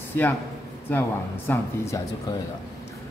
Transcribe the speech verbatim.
这样再往上提起来就可以了。